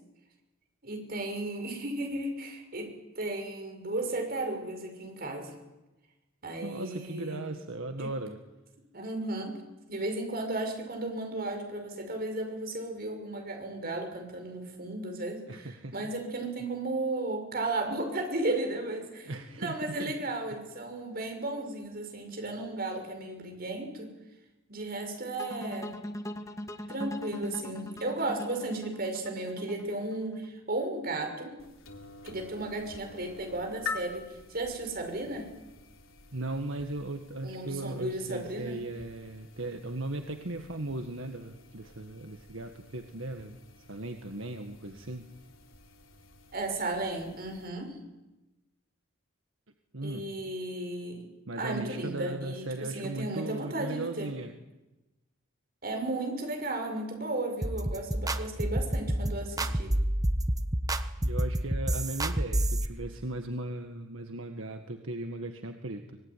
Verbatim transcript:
E tem, e tem duas tartarugas aqui em casa. Nossa, que graça, Aí, eu de, adoro. Uhum. De vez em quando, eu acho que quando eu mando áudio pra você, talvez é pra você ouvir alguma, ga- um galo cantando no fundo, às vezes. Mas é porque não tem como calar a boca dele, né? Mas, não, mas é legal, eles são bem bonzinhos, assim, tirando um galo que é meio briguento. De resto é tranquilo, assim. Eu gosto bastante de pet também. Eu queria ter um, ou um gato. Queria ter uma gatinha preta igual a da série. Você já assistiu Sabrina? Não, mas eu, eu O acho que Mundo eu, eu, Sombrio de eu Sabrina? sei. É, é- o nome é até que meio famoso, né? da- dessa- desse gato preto dela. Salem também, alguma coisa assim. Essa além? Uhum. Hum, E. mas Ah, a é muito mística da, linda. da E, série tipo eu assim, acho eu tenho muito, muita muito vontade de legalzinha. ter. É muito legal, é muito boa, viu? Eu gosto, gostei bastante quando eu assisti. Eu acho que é a mesma ideia. Se eu tivesse mais uma, mais uma gata, eu teria uma gatinha preta.